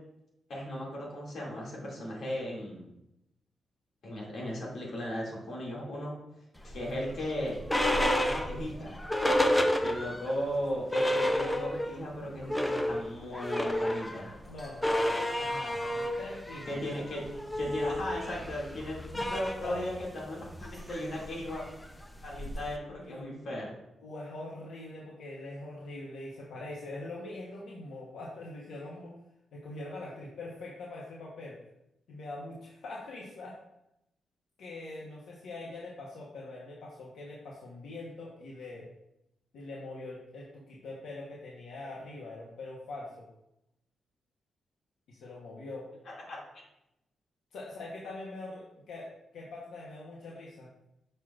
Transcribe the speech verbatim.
Eh, no me acuerdo cómo se llamaba ese personaje en, en, es- en esa película de Son como niños uno, que es el que es una viejita, que luego es una vestida, pero que es está muy bonita. Que tiene, que, que tiene, ajá, exacto, tiene dos todavía que están muy bonitas y una que iba alita a él porque es muy fea. O es horrible porque él es horrible y se parece. Es lo, mi- es lo mismo. Lo hicieron, escogieron a la actriz perfecta para ese papel. Y me da mucha risa que no sé si a ella le pasó, pero a él le pasó que le pasó un viento y le, y le movió el, el tuquito de pelo que tenía arriba. Era un pelo falso. Y se lo movió. Sa- ¿Sabes qué también me dio, r- qué, qué parte también me dio mucha risa?